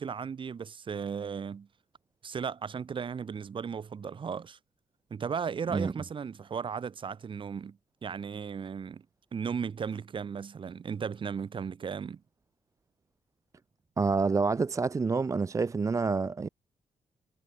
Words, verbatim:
مشكلة عندي، بس آه، بس لا، عشان كده يعني بالنسبة لي ما بفضلهاش. انت بقى ايه رأيك مم. مثلا في حوار عدد ساعات النوم؟ يعني النوم من كام لكام مثلا؟ انت بتنام من كام لكام؟ آه لو عدد ساعات النوم انا شايف ان انا